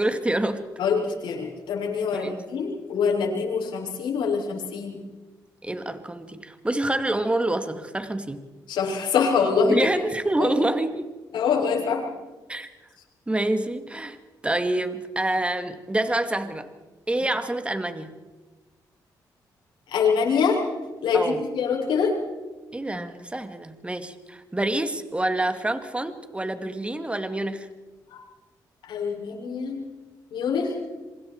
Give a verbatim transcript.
الاختيارات. أقول الاختيارات تمانية ماشي. وأربعين ولا اتنين وخمسين ولا خمسين؟ ايه الارقام دي؟ بصي، خير الامور الوسط، اختار خمسين. صح صح والله بجد. بجد والله. اه والله صح. ماشي. طيب آم، ده سؤال سهل بقى. ايه هي عاصمة المانيا؟ ألمانيا. لا اديني اه. اختيارات كده. ايه ده سهل ده. ماشي. باريس ولا فرانكفورت ولا برلين ولا ميونخ؟ ألمانيا. ميونخ.